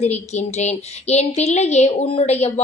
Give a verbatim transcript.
இருக்கின்றேன். என் பிள்ளையே, உன்னுடைய